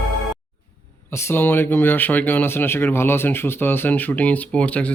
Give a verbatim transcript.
আসসালামু আলাইকুম ভিউয়ার, সবাই কেমন আছেন? আশা করি ভালো আছেন, সুস্থ আছেন। Shooting sports